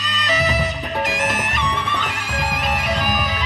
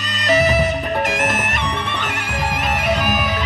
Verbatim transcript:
(no speech)